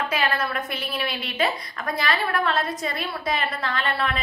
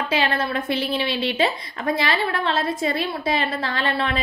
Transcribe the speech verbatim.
മുട്ടയാണ് നമ്മുടെ ഫില്ലിങ്ങിന് വേണ്ടിയിട്ട്. അപ്പം ഞാനിവിടെ വളരെ ചെറിയ മുട്ടയായതുകൊണ്ട് നാലെണ്ണമാണ്